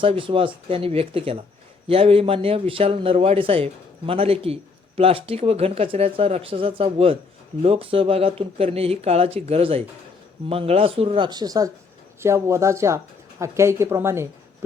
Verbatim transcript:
असा विश्वास त्यांनी व्यक्त केला। यावेळी मान्य विशाल नरवाडे साहेब म्हणाले की प्लास्टिक व घनकचऱ्याचा राक्षसाचा वध लोकसहभागातून करणे ही काळाची गरज आहे। मंगळासूर राक्षसाच्या वधाच्या आख्यायिकेप्रमाणे